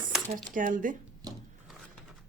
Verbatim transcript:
sert geldi.